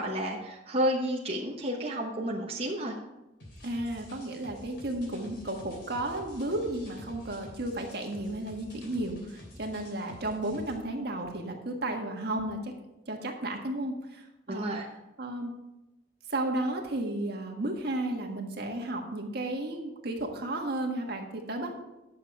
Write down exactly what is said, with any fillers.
gọi là, hơi di chuyển theo cái hông của mình một xíu thôi. À, có nghĩa là cái chân cũng cũng cũng có bước nhưng mà không cờ chưa phải chạy nhiều hay là di chuyển nhiều, cho nên là trong bốn đến năm tháng đầu thì là cứ tay và hông là chắc cho chắc đã, đúng hông? Đúng Ờ, rồi. ờ, sau đó thì, ờ, bước hai là mình sẽ học những cái kỹ thuật khó hơn hả bạn? Thì tới bắp.